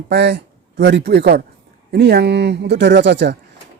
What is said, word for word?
sampai dua ribu ekor. Ini yang untuk darurat saja.